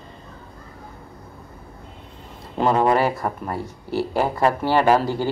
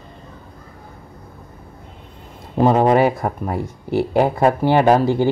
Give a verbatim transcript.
ওনার আবার এক হাত নাই, এই এক হাত নিয়ে ডান দিকে